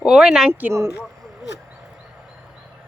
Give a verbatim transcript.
โอ้ยนางกิน